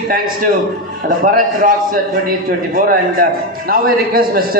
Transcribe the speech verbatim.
Thanks to the Bharat Rocks twenty twenty-four, and uh, now we request Mister